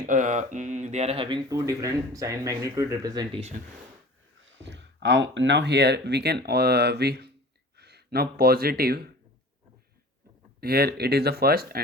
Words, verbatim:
uh, mm, they are having two different sign magnitude representation. Uh, now here we can uh, we now positive, here it is the first and